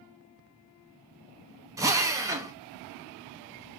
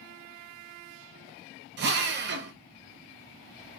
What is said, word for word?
(no speech)